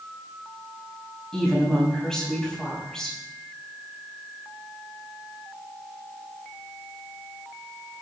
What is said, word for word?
even among her sweet flowers.